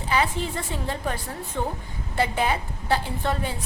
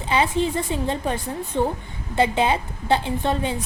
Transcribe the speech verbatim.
as he is a single person, so the death, the insolvency